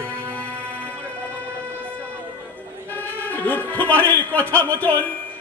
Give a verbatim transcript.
রূপকুমারের কথা মতন